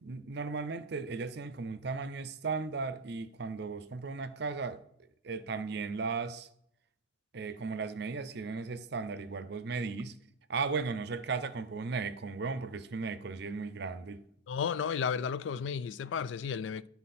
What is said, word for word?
Normalmente ellas tienen como un tamaño estándar y cuando vos compras una casa, eh, también las, eh, como las medidas tienen ese estándar, igual vos medís. Ah, bueno, no ser casa compró un Nevecon, huevón, porque es que un Nevecon sí es muy grande. No, no, y la verdad lo que vos me dijiste, parce, sí, el Neve